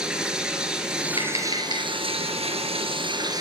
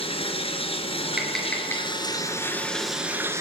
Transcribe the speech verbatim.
(no speech)